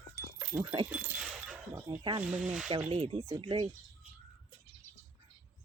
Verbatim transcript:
บอกให้ข้านมึงเนี่ยเจ้าเล่ห์ที่สุดเลย